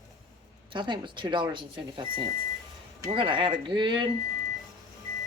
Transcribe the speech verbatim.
So I think it was two dollars and seventy-five cents. We're going to add a good